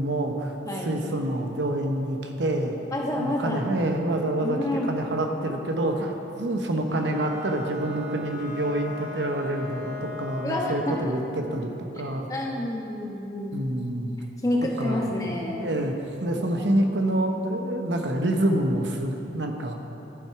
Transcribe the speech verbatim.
もスイスの病院に来て、わざわざ、金、ね、わざわざ来て金払ってるけど、その金があったら自分の国に病院建てられるとか、そういうことを言ってたりとか、うん、皮肉ってますね。で、その皮肉のなんかリズムもすなんか